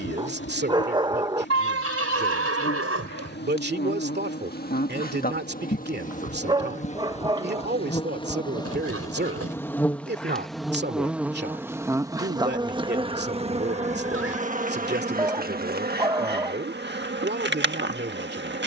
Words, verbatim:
is so very much but she was thoughtful and did not speak again for some time. He had always thought Sybil very reserved, if not somewhat shy. "Do let me get you something more instead," suggested Mister Bigelow. No? Lyle did not know much about